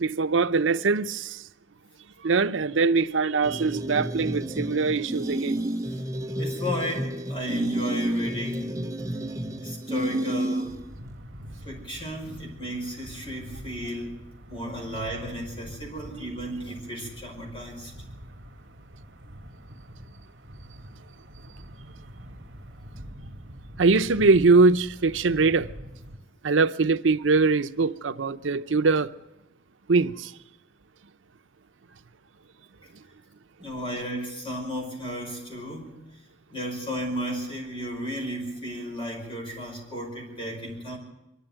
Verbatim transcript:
We forgot the lessons learned and then we find ourselves grappling with similar issues again. It's why I enjoy reading historical fiction. It makes history feel more alive and accessible, even if it's dramatized. I used to be a huge fiction reader. I love Philippe Gregory's book about the Tudor queens. Now, I read some of hers too. They're so immersive, you really feel like you're transported back in time.